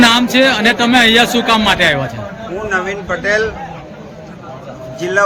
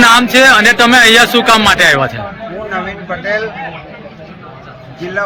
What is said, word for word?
નામ છે અને તમે અહીંયા શું કામ માટે આવ્યા છે? હું નવીન પટેલ, જિલ્લા